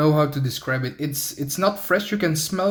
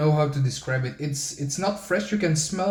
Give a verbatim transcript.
know how to describe it. It's it's not fresh. You can smell